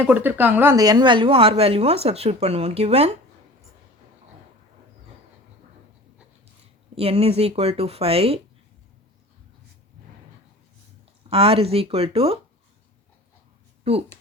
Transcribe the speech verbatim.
கொடுத்துருக்காங்களோ அந்த n வேல்யூவும் r வேல்யூவும் சப்ஸ்டிட்யூட் பண்ணுவோம். given n is equal to five, r is equal to two